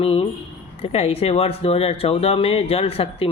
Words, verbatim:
ठीक है। इसे वर्ष दो हज़ार चौदह में जल शक्ति